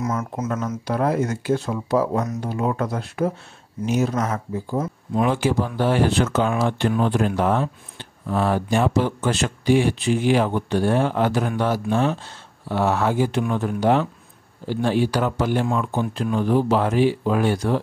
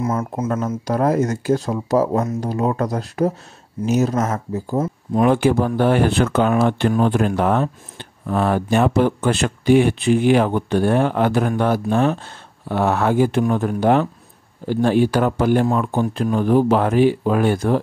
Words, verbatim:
ಮಾಡಿಕೊಂಡ ನಂತರ ಇದಕ್ಕೆ ಸ್ವಲ್ಪ ಒಂದು ಲೋಟದಷ್ಟು ನೀರನ್ನ ಹಾಕಬೇಕು. ಮೊಳಕೆ ಬಂದ ಹೆಸರು ಕಾಳನ್ನ ತಿನ್ನೋದ್ರಿಂದ ಜ್ಞಾಪಕ ಶಕ್ತಿ ಹೆಚ್ಚಿಗೆ ಆಗುತ್ತದೆ. ಆದ್ದರಿಂದ ಅದನ್ನ ಹಾಗೆ ತಿನ್ನೋದ್ರಿಂದ ಇದನ್ನ ಈ ಥರ ಪಲ್ಯ ಮಾಡ್ಕೊಂಡು ತಿನ್ನೋದು ಭಾರಿ ಒಳ್ಳೆಯದು.